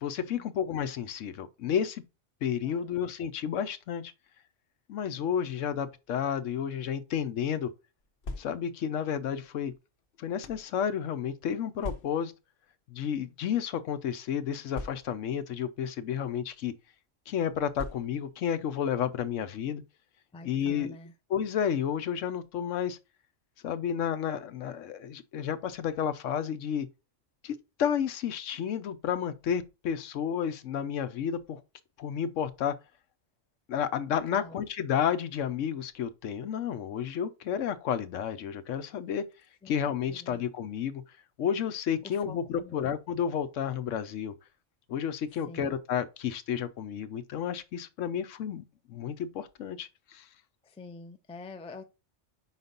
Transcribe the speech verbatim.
Você fica um pouco mais sensível. Nesse período eu senti bastante, mas hoje já adaptado e hoje já entendendo, sabe que na verdade foi, foi necessário realmente, teve um propósito de disso acontecer, desses afastamentos, de eu perceber realmente que quem é para estar comigo, quem é que eu vou levar para minha vida. E, Bacana. pois é, e hoje eu já não estou mais, sabe, na, na, na- já passei daquela fase de de estar insistindo para manter pessoas na minha vida por, por me importar na, na, na Legal. quantidade de amigos que eu tenho. Não, hoje eu quero é a qualidade, hoje eu quero saber quem Sim, realmente está ali sim. comigo. Hoje eu sei O quem eu vou foco, né? procurar quando eu voltar no Brasil. Hoje eu sei quem eu quero Sim, tá, que esteja comigo. Então, acho que isso para mim foi muito importante. sim. É,